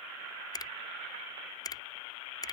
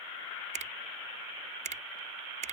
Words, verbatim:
(no speech)